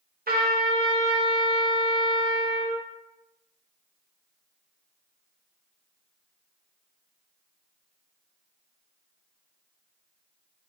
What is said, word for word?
(no speech)